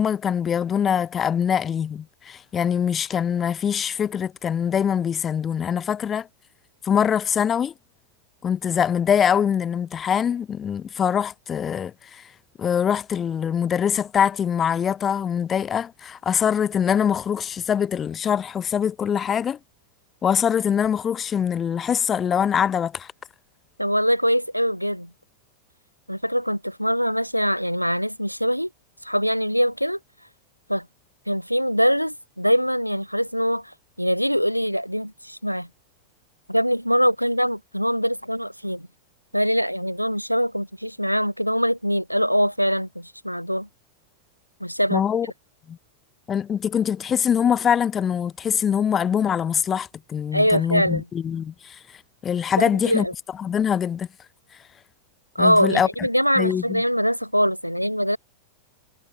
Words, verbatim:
هما كانوا بياخدونا كأبناء ليهم. يعني مش كان ما فيش فكرة، كان دايما بيساندونا. انا فاكرة في مرة في ثانوي كنت زق- متضايقة قوي من الامتحان، فرحت آه، آه، رحت المدرسة بتاعتي معيطة ومتضايقة، أصرت إن أنا مخرجش، سابت الشرح وسابت كل حاجة، وأصرت إن أنا مخرجش من الحصة إلا وأنا قاعدة بضحك. ما هو انت كنت بتحسي ان هم فعلا كانوا، تحسي ان هم قلبهم على مصلحتك، إن كانوا الحاجات دي احنا مفتقدينها جدا في الاوقات زي دي.